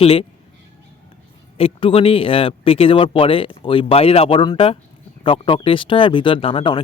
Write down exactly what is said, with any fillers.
থাকলে একটুখানি পেকে যাওয়ার পরে ওই বাইরের আবরণটা টক টক টেস্ট হয় আর ভিতরের দানাটা অনেক